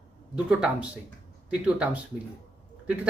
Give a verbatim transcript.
দুটো টার্মসে, তৃতীয় টার্মস মিলিয়ে তৃতীয়